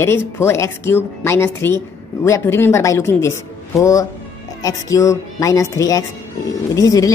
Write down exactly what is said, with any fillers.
Here is four x cube minus three. We have to remember by looking this. four x cube minus three x. This is related